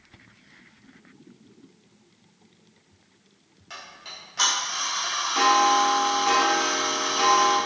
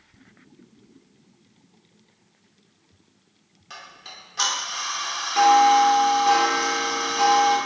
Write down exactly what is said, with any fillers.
(no speech)